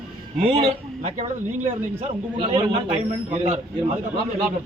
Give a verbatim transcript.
மூணு நீங்களே இருந்தீங்க சார். உங்க முன்னாடி டைம் அதுக்கப்புறம்